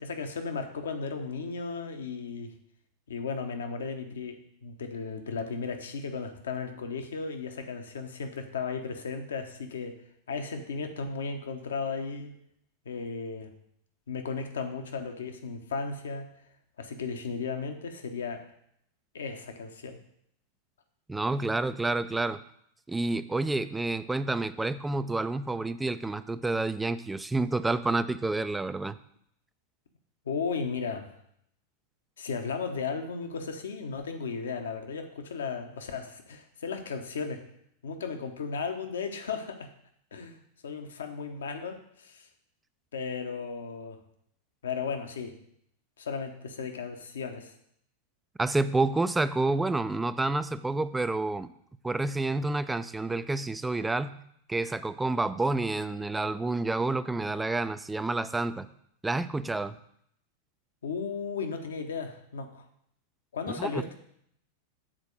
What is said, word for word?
esa canción me marcó cuando era un niño y, y bueno, me enamoré de, mi, pri- del- de la primera chica cuando estaba en el colegio y esa canción siempre estaba ahí presente, así que hay sentimientos muy encontrados ahí. eh, Me conecta mucho a lo que es mi infancia, así que definitivamente sería esa canción. No, claro, claro, claro. Y oye, eh, cuéntame, ¿cuál es como tu álbum favorito y el que más te gusta de Daddy Yankee? Yo soy un total fanático de él, la verdad. Uy, mira. Si hablamos de álbum y cosas así, no tengo idea. La verdad, yo escucho la. O sea, s- sé las canciones. Nunca me compré un álbum, de hecho. Soy un fan muy malo. Pero. Pero bueno, sí. Solamente sé de canciones. Hace poco sacó, bueno, no tan hace poco, pero fue reciente una canción del que se hizo viral, que sacó con Bad Bunny en el álbum Yo hago lo que me da la gana, se llama La Santa. ¿La has escuchado? Uy, no tenía idea. No. ¿Cuándo salió No. esto?